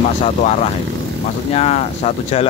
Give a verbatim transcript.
Mas satu arah ini, maksudnya satu jalan.